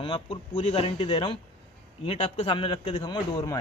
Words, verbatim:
मैं आपको पूरी गारंटी दे रहा हूँ। ईंट आपके सामने रख के दिखाऊंगा, डोर में